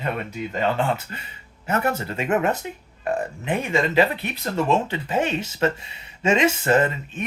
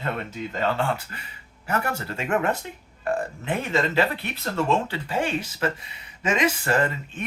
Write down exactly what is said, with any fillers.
No, indeed they are not. How comes it? Do they grow rusty? Uh, nay, their endeavour keeps them the wonted pace, but there is, sir, an